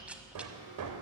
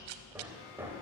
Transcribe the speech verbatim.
(no speech)